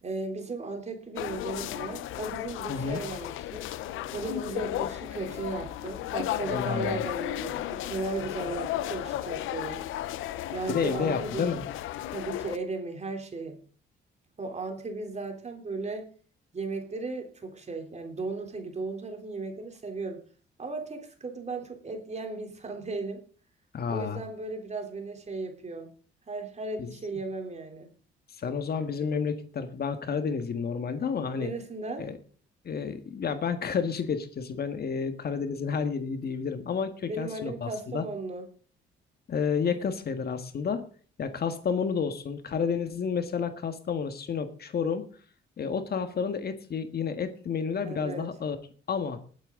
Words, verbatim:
Ee, bizim Antepli bir yemeğimiz var. O gün bizlere yaptı. Onun bize eski kötü yaptı. Başka zamanlar yaptı. Neler güzel yaptı. Evde yaptı değil mi? Tabii ki elemi, her şeyi. O Antep'in zaten böyle yemekleri çok şey. Yani doğunun, doğunun tarafının yemeklerini seviyorum. Ama tek sıkıntı, ben çok et yiyen bir insan değilim. Aa. O yüzden böyle biraz beni şey yapıyor. Her, her etli şey yemem yani. Sen o zaman bizim memleket tarafı. Ben Karadenizliyim normalde ama hani Neresinden? e, e, ya ben karışık açıkçası. Ben e, Karadeniz'in her yeri diyebilirim. Ama köken Benim annem Sinop aslında. Kastamonlu. E, yakın sayılır aslında. Ya Kastamonu da olsun. Karadeniz'in mesela Kastamonu, Sinop, Çorum, e, o taraflarında et y- yine etli menüler biraz daha Evet. ağır. Ama